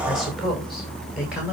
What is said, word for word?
I suppose they come